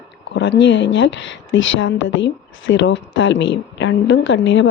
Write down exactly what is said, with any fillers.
കുറഞ്ഞു കഴിഞ്ഞാൽ നിശാന്തതയും സിറോഫ്താൽമിയും രണ്ടും കണ്ണിന്